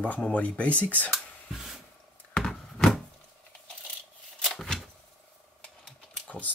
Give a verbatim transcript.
Machen wir mal die Basics. Kurz